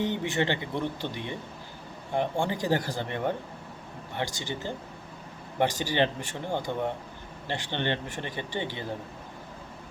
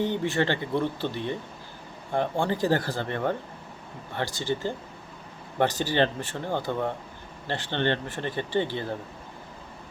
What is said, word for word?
এই বিষয়টাকে গুরুত্ব দিয়ে অনেকে দেখা যাবে এবার ভার্সিটিতে ভার্সিটির অ্যাডমিশনে অথবা ন্যাশনাল অ্যাডমিশনের ক্ষেত্রে এগিয়ে যাবে।